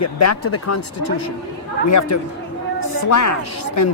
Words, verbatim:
Get back to the Constitution. We have to slash spend